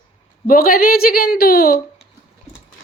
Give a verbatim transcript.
বকা দিয়েছি কিন্তু।